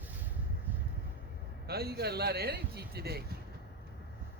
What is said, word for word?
Oh, you got a lot of energy today.